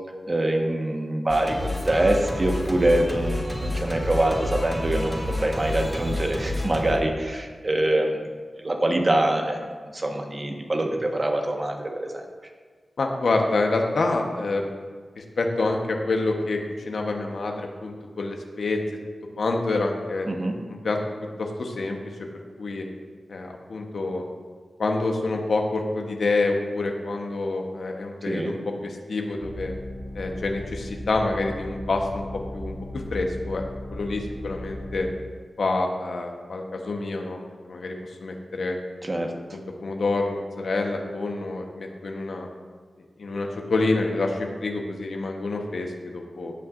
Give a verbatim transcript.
eh, in vari contesti, oppure non ci hai mai provato sapendo che non potrai mai raggiungere magari eh, la qualità, eh, insomma, di, di quello che preparava tua madre, per esempio? Ma guarda, in realtà, ehm, rispetto anche a quello che cucinava mia madre, appunto con le spezie e tutto quanto, era anche Mhm. un piatto piuttosto semplice, per cui, ehm, appunto, quando sono un po' a corto di idee, oppure quando, ehm, è un periodo un Sì. po' più estivo dove, ehm, c'è necessità magari di un pasto un po' più un po' più fresco, ecco, quello lì sicuramente fa ehm, fa il caso mio, no, perché magari posso mettere Certo. appunto pomodoro, mozzarella, tonno, li metto in una i in una ciotolina, li lascio in frigo così rimangono freschi e dopo